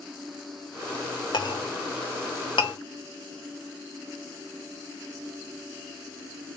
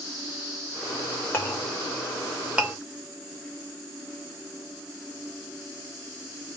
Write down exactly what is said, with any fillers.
(no speech)